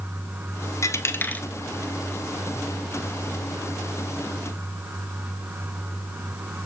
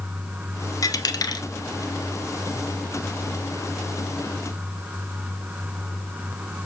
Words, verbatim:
(no speech)